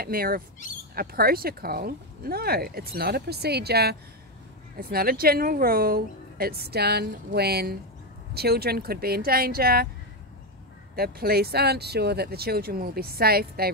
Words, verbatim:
nightmare of a protocol. No, it's not a procedure. It's not a general rule. It's done when children could be in danger. The police aren't sure that the children will be safe. They